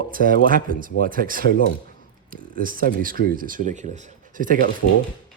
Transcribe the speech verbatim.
What, uh, what happens? Why it takes so long? There's so many screws, it's ridiculous. So you take out the four.